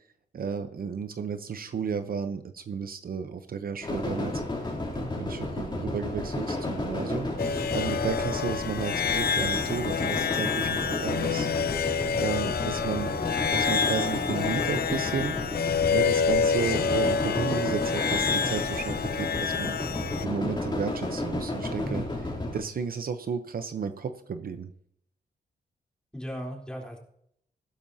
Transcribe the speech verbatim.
Ja, in in unserem letzten Schuljahr waren, äh, zumindest, äh, auf der Realschule damals, bin ich rü rüber gewechselt zum Gymnasium. Ähm, da Klasse ist man halt so kreativ, also was tatsächlich aufgefallen ist, ähm, dass man dass man quasi mit dem Lied auch bisschen, ne, das Ganze, äh, in Verbindung gesetzt hat, dass die Zeit so schnell vergeht und dass man die Momente wertschätzen muss. Und ich denke, deswegen ist das auch so krass in meinem Kopf geblieben. Ja, ja, da